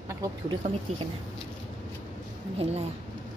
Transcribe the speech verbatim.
นักรบอยู่ด้วยเขาไม่ตีกันนะมันเห็นอะไรอ่ะ